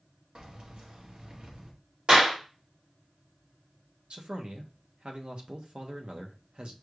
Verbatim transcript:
Sophronia, having lost both father and mother, has